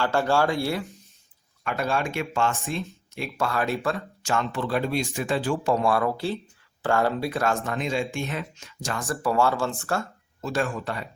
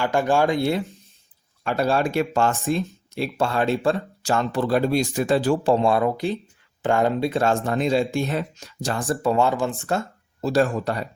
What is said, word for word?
आटागाड़, ये आटागाड़ के पास ही एक पहाड़ी पर चांदपुरगढ़ भी स्थित है, जो पंवारों की प्रारंभिक राजधानी रहती है, जहाँ से पंवार वंश का उदय होता है।